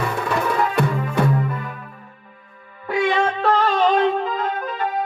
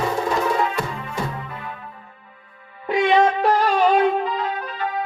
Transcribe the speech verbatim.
প্রিয়া